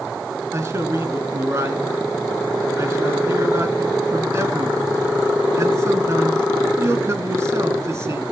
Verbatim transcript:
I shall read with you right. I shall hear about you from everyone, and sometimes you'll come yourself to see me.